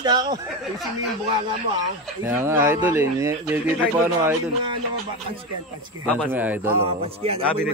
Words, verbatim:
Ako. Isipin mo yung bunganga mo ah. Kaya nga idol eh. Dito pa ano idol. Ano ba? Panskian, panskian. Panskian idol.